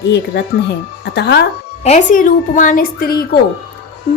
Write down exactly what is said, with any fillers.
एक रत्न है। अतः ऐसी रूपवान स्त्री को